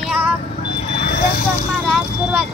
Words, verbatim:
आप